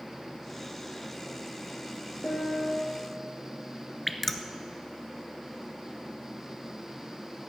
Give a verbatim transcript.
(no speech)